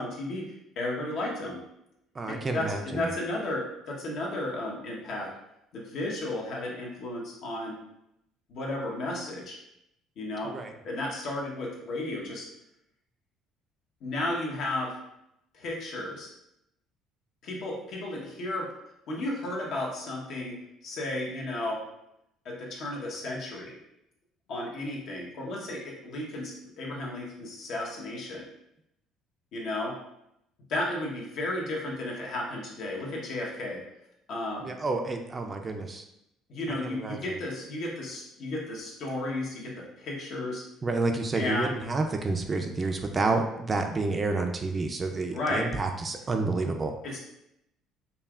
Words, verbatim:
on T V, everybody liked him. Uh, I And and can't that's and that's imagine. another that's another, um, impact. The visual had an influence on whatever message, you know? Right. And that started with radio, just now you have pictures. People people that hear when you heard about something, say, you know, at the turn of the century on anything, or let's say if Lincoln's Abraham Lincoln's assassination, you know, that would be very different than if it happened today. Look at J F K. Um, Yeah. Oh, and oh my goodness. you I know, can't you, you get imagine. this, you get this, you get the stories, you get the pictures, Right, like you said, you and wouldn't have the conspiracy theories without that being aired on T V. So the the right, impact is unbelievable. it's